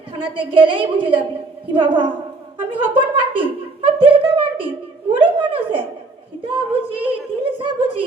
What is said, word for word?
থানাতে গেলেই বুঝে যাবি। কি বাবা, আমি হপন মান্ডি আর তিলকা মান্ডি বুড়ি মানুষ খিদা বুঝি দিলসা বুঝি